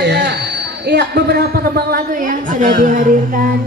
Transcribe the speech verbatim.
Iya, beberapa tebang lagu yang sudah dihadirkan.